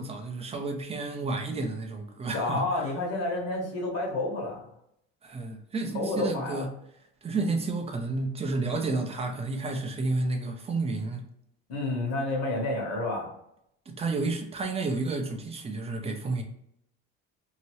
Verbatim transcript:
早，就是稍微偏晚一点的那种歌。早，你看现在任贤齐都白头发了，嗯，任贤齐头发都的歌，白了。对任贤齐，我可能就是了解到他，可能一开始是因为那个《风云》，嗯，他那边演电影儿是吧？他有一首，他应该有一个主题曲，就是给《风云》。